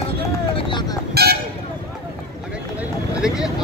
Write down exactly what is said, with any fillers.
देखिए